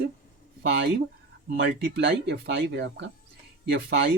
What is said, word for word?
five multiply ये five है आपका, ये फाइव